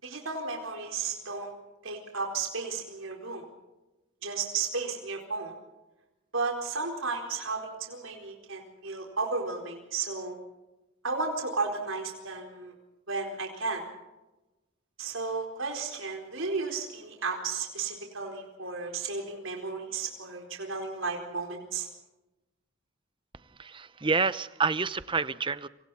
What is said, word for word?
Digital memories don't take up space in your room, just space in your phone. But sometimes having too many can feel overwhelming, so I want to organize them when I can. So, question: do you use any apps specifically for saving memories or journaling live moments? Yes, I use a private journal